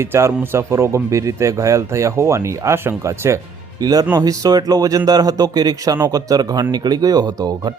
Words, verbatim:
ચાર મુસાફરો ગંભીર રીતે ઘાયલ થયા હોવાની આશંકા છે. પિલરનો હિસ્સો એટલો વજનદાર હતો કે રિક્ષાનો કચ્ચર ઘાણ નીકળી ગયો હતો.